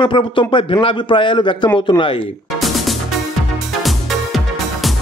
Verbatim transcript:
ప్రభుత్వంపై భిన్నాభిప్రాయాలు వ్యక్తమవుతున్నాయి.